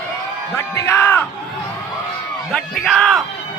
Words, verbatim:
గట్టిగా గట్టిగా